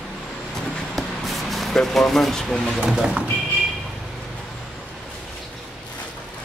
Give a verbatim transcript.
performance kung maganda.